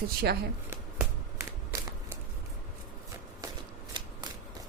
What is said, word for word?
आहे.